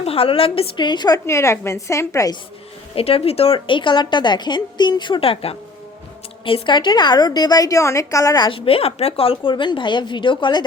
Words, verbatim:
ভালো লাগবে স্ক্রিনশট নিয়ে রাখবেন। Same price. এটার ভিতর এই কালারটা দেখেন তিনশো টাকা। স্কার্টের আরও ডে বাই ডে অনেক কালার আসবে, আপনারা কল করবেন, ভাইয়া ভিডিও কলে